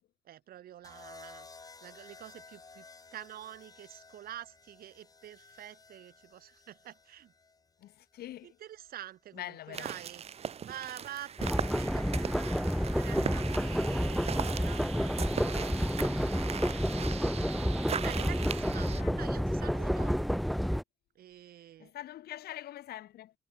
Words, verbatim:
è proprio la, la- le cose più, più canoniche, scolastiche e perfette che ci possono. Sì, Interessante bella comunque, però. dai, va, va approfondita questa cosa, magari anche, magari anche soltanto. Va bene, dai, io ti saluto È e stato un piacere come sempre.